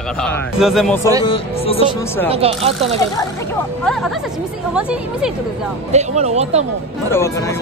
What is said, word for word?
だから、すみません、もう遭遇遭遇しました。なんかあったんだけど。私たち店同じ店行っとるじゃん。え、お前ら終わったもん。まだ終わってない。